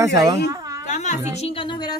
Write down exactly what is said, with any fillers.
Cama, si chinga no hubiera